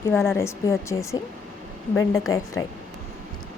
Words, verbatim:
ఇవాళ రెసిపీ వచ్చేసి బెండకాయ ఫ్రై.